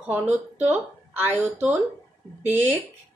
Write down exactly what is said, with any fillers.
ঘনত্ব, আয়তন, বেগ